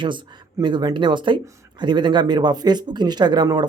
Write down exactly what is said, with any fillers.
మీకు వెంటనే వస్తాయి. అదేవిధంగా మీరు మా ఫేస్బుక్, ఇన్స్టాగ్రామ్లో కూడా